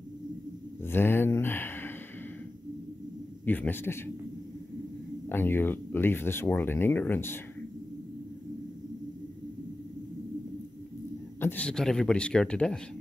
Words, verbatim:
then you've missed it. And you'll leave this world in ignorance. And this has got everybody scared to death.